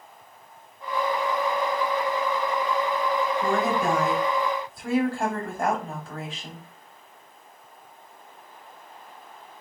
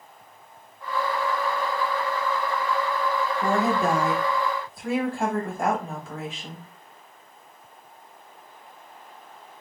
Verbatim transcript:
Four had died, three recovered without an operation.